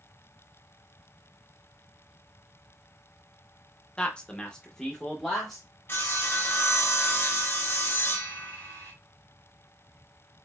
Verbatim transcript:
That's the Master Thief, old lass.